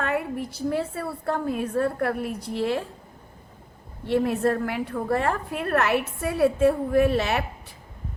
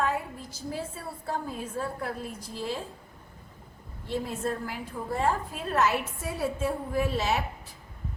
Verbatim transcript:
Side बीच में से उसका मेज़र कर लीजिए, ये मेज़रमेंट हो गया। फिर राइट से लेते हुए लेफ्ट